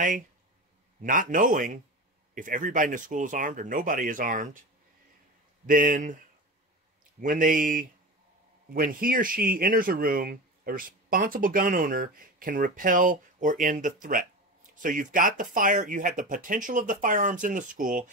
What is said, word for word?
I, not knowing if everybody in the school is armed or nobody is armed, then when they, when he or she enters a room, a responsible gun owner can repel or end the threat. So you've got the fire, you have the potential of the firearms in the school,